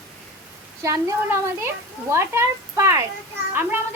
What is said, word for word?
সামনে হলো আমাদের ওয়াটার পার্ক। আমরা